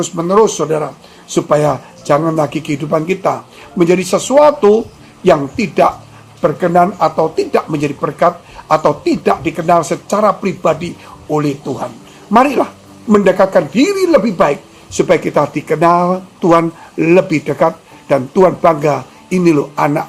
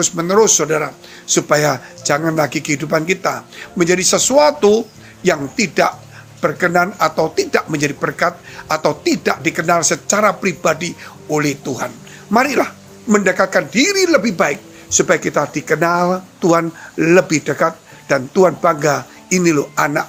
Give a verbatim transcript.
terus-menerus, saudara, supaya jangan lagi kehidupan kita menjadi sesuatu yang tidak berkenan atau tidak menjadi berkat atau tidak dikenal secara pribadi oleh Tuhan. Marilah mendekatkan diri lebih baik supaya kita dikenal Tuhan lebih dekat dan Tuhan bangga, ini loh anak